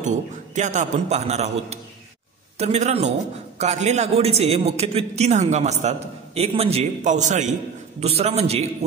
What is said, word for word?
ते आता आपण पाहणार आहोत। तर मित्रांनो, कारले लागवडीचे मुख्यत्वे तीन हंगाम असतात। एक म्हणजे पावसाळी, दुसरा म्हणजे